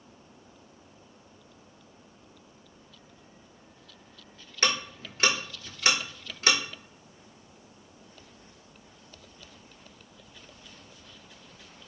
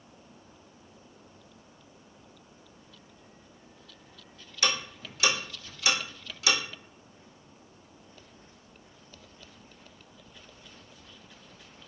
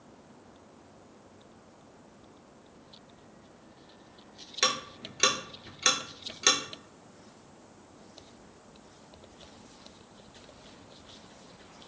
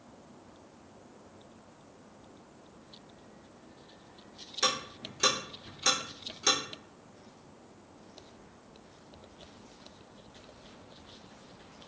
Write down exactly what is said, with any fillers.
(no speech)